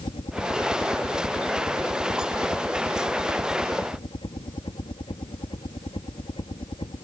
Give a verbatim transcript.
(no speech)